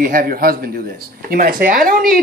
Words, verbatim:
You have your husband do this. You might say, I don't need